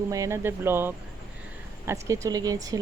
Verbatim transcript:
my another vlog আজকে চলে গিয়েছিল